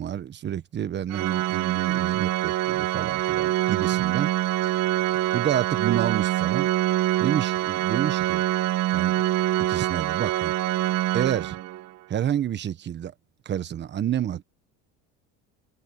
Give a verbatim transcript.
var. Sürekli benden hizmet bekliyor falan filan gibisinden. Bu da artık bunalmış falan. Demiş, demiş ki yani ikisine de bakın, eğer herhangi bir şekilde karısına annem